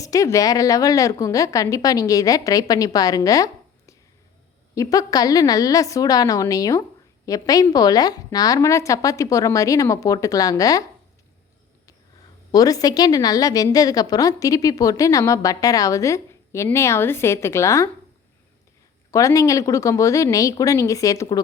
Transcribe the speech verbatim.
Taste வேறு லெவலில் இருக்குங்க. கண்டிப்பாக நீங்கள் இதை ட்ரை பண்ணி பாருங்கள். இப்போ கல் நல்லா சூடான உடனேயும் எப்பயும் போல் நார்மலாக சப்பாத்தி போடுற மாதிரி நம்ம போட்டுக்கலாங்க. ஒரு செகண்ட் நல்லா வெந்ததுக்கப்புறம் திருப்பி போட்டு நம்ம பட்டராவது எண்ணெயாவது சேர்த்துக்கலாம். குழந்தைங்களுக்கு கொடுக்கும்போது நெய் கூட நீங்கள் சேர்த்து கொடு